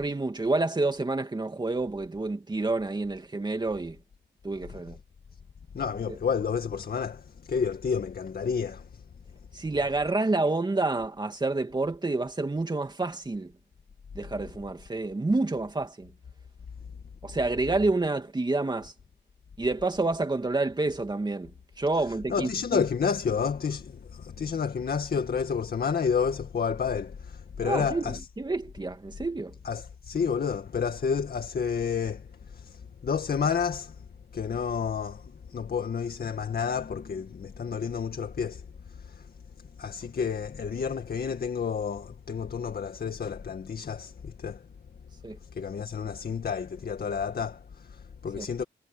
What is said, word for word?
vi mucho. Igual hace dos semanas que no juego porque tuve un tirón ahí en el gemelo y tuve que frenar. No, amigo, igual dos veces por semana. Qué divertido, me encantaría. Si le agarrás la onda a hacer deporte, va a ser mucho más fácil dejar de fumar, Fede. Mucho más fácil. O sea, agregale una actividad más. Y de paso vas a controlar el peso también. Yo aumenté No, estoy quince yendo al kilos. gimnasio, ¿no? Estoy, estoy yendo al gimnasio tres veces por semana y dos veces juego al pádel. Pero Ah, ahora, qué, as- qué bestia, ¿en serio? as- sí, boludo, pero hace, hace dos semanas que no, no, puedo- no hice más nada porque me están doliendo mucho los pies. Así que el viernes que viene tengo, tengo turno para hacer eso de las plantillas, ¿viste? Sí, Que caminas en una cinta y te tira toda la data. Porque sí. siento